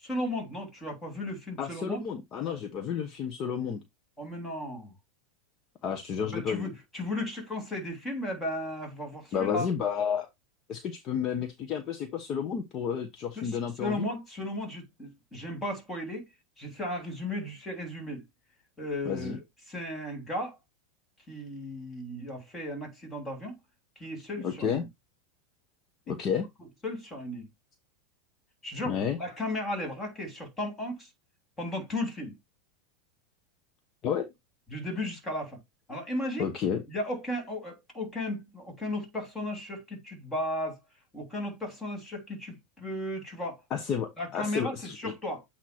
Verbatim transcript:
Seul au monde, non, tu as pas vu le film Ah, Seul au Seul au monde? monde. Ah non, j'ai pas vu le film Seul au monde. Oh, mais non. Ah, je te jure, je l'ai Ben, pas tu veux, vu. tu voulais que je te conseille des films, eh ben, va voir Bah vas-y, celui-là. bah. Est-ce que tu peux m- m'expliquer un peu c'est quoi Seul au monde pour euh, genre tu me donnes un peu Seul au envie? monde, Seul au monde, je- j'aime pas spoiler. Je vais te faire un résumé du fait résumé. Vas-y. Euh, c'est un gars qui a fait un accident d'avion, qui est seul Ok, sur une île et qui se ok. retrouve seul sur une île. Je te jure, Ouais. la caméra elle est braquée sur Tom Hanks pendant tout le film, Ouais. du début jusqu'à la fin. Alors imagine, Ok. il n'y a aucun, au- euh, aucun, aucun autre personnage sur qui tu te bases, aucun autre personnage sur qui tu peux, tu vois. Ah, c'est vrai. La Ah, c'est caméra, vrai. c'est sur toi.